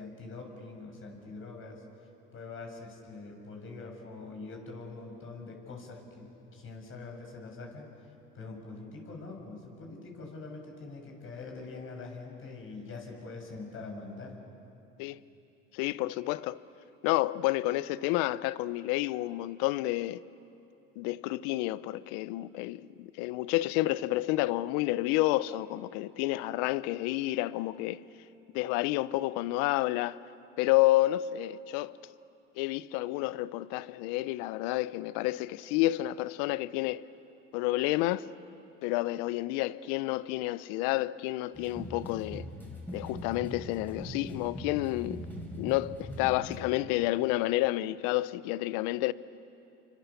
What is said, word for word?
antidoping, o sea, antidrogas, pruebas este, polígrafo y otro montón de cosas que quién sabe dónde se las saca, pero un político no, un político solamente tiene que caerle bien a la gente y ya se puede sentar a mandar. Sí, sí, por supuesto. No, bueno, y con ese tema, acá con Milei hubo un montón de, de escrutinio, porque el, el, el muchacho siempre se presenta como muy nervioso, como que tiene arranques de ira, como que desvaría un poco cuando habla, pero no sé, yo he visto algunos reportajes de él y la verdad es que me parece que sí es una persona que tiene problemas, pero a ver, hoy en día, ¿quién no tiene ansiedad? ¿Quién no tiene un poco de, de justamente ese nerviosismo? ¿Quién no está básicamente de alguna manera medicado psiquiátricamente?